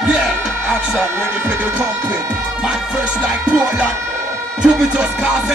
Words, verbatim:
Yeah, action ready for the pumping. Man fresh like Portland. Jupiter's cars.